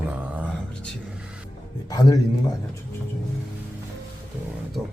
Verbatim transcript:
아, 그렇지. 바늘 있는 거 아니야? 저, 저, 저. 또, 또